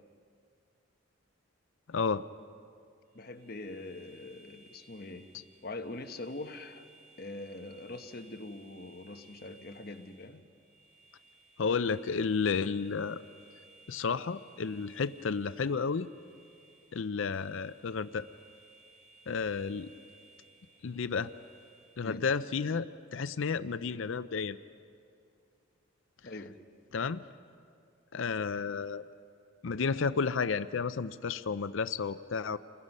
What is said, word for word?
اه. بحب آه، اسمه ايه، وع- ونفسي اروح آه، راس سدر وراس مش عارف ايه الحاجات دي، فاهم. هقول لك ال... ال... الصراحة الحتة اللي حلوة قوي ال- الغردقة. آه، ليه بقى؟ الغردقة مم. فيها تحس إن هي مدينة، ده مبدئيا. ايوه. تمام. آه، مدينة فيها كل حاجة، يعني فيها مثلا مستشفى ومدرسة وبتاع.